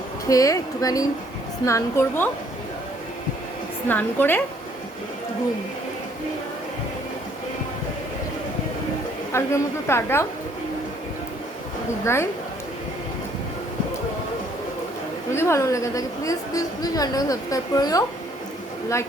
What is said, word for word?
খেয়ে একটুখানি স্নান করব, স্নান করে ঘুম। আজকের মতো টাটা, গুড নাইট। যদি ভালো লেগে থাকে প্লিজ প্লিজ প্লিজ চ্যানেলটাকে সাবস্ক্রাইব করে দিও, লাইক